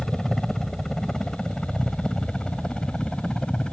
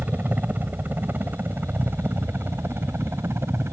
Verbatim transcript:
(no speech)